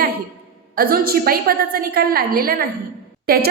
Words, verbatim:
आहेत. अजून शिपाई पदाचा निकाल लागलेला नाही. त्याच्या